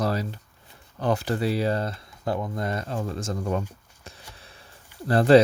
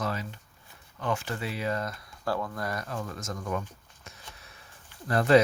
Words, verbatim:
line after the uh, that one there. Oh, look, there's another one. Now this